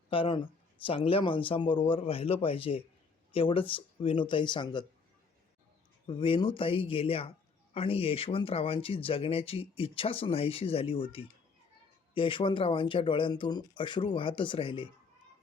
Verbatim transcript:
कारण चांगल्या माणसांबरोबर राहिलं पाहिजे एवढंच वेणूताई सांगत. वेणूताई गेल्या आणि यशवंतरावांची जगण्याची इच्छाच नाहीशी झाली होती. यशवंतरावांच्या डोळ्यांतून अश्रू वाहतच राहिले.